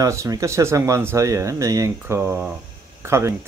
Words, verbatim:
안녕하십니까. 세상만사의 맹앵커 카뱅